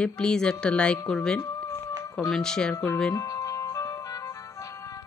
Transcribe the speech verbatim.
Please একটা like করবেন, comment share করবেন।